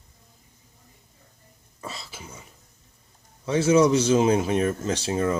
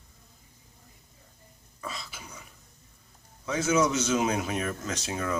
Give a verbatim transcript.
Oh, come on. Why is it always zoom in when you're messing around?